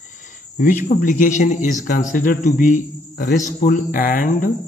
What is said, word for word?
Which publication is considered to be restful and